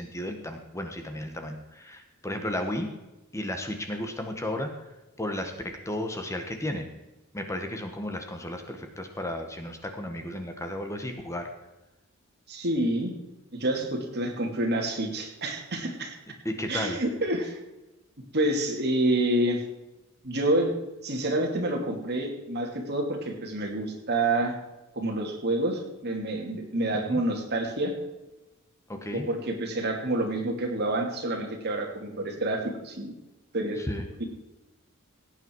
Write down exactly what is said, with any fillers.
sentido del tamaño, bueno, sí, también el tamaño. Por ejemplo, la Wii y la Switch me gusta mucho ahora por el aspecto social que tienen. Me parece que son como las consolas perfectas para si uno está con amigos en la casa o algo así, jugar. Sí, yo hace poquito me compré una Switch. ¿Y qué tal? Pues eh, yo sinceramente me lo compré más que todo porque pues me gusta como los juegos, me, me- me da como nostalgia, Ok, o porque pues era como lo mismo que jugaba antes, solamente que ahora con mejores gráficos y historias. sí.